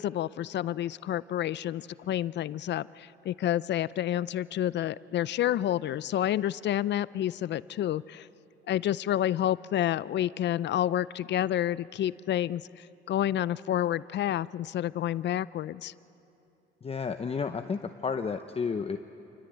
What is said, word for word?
Possible for some of these corporations to clean things up because they have to answer to the their shareholders. So I understand that piece of it too. I just really hope that we can all work together to keep things going on a forward path instead of going backwards. Yeah, and you know, I think a part of that too